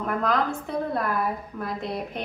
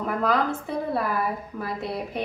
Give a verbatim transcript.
My mom is still alive. My dad passed.